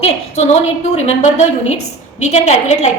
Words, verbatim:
Okay, so no need to remember the units. We can calculate like